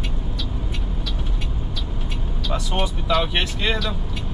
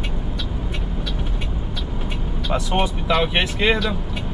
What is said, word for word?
Passou o hospital aqui à esquerda.